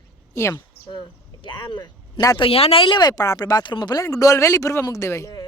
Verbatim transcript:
એમ ના તો ત્યાં નાઈ લેવાય પણ આપણે બાથરૂમમાં ભલે ને ડોલ વેલી ભરવા મૂકી દેવાય.